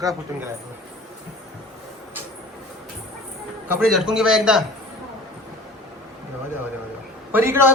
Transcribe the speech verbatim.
फुटून गेला. कपडे झटकून घे बाई एकदा. देवा देवा देवा देवा. परी इकडे